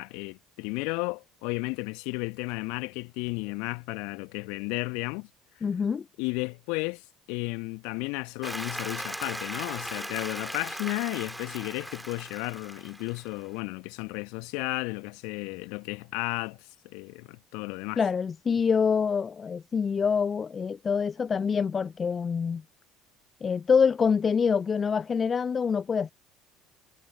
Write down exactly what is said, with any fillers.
Eh, primero, obviamente me sirve el tema de marketing y demás para lo que es vender, digamos. Uh-huh. Y después eh, también hacerlo como un servicio aparte, ¿no? O sea, te hago la página y después si querés te puedo llevar incluso, bueno, lo que son redes sociales, lo que hace, lo que es ads, eh, bueno, todo lo demás. Claro, el C E O, el C E O, eh, todo eso también, porque eh, todo el contenido que uno va generando, uno puede